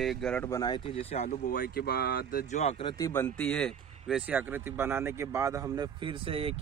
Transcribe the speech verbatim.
एक गरड़ बनाए थे। जैसे आलू बुआई के बाद जो आकृति बनती है वैसी आकृति बनाने के बाद हमने फिर से एक